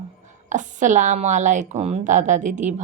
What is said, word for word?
আসসালামু আলাইকুম দাদা দিদি।